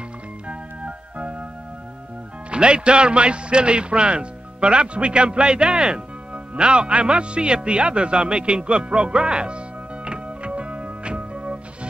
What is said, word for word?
Later, my silly friends. Perhaps we can play then. Now, I must see if the others are making good progress.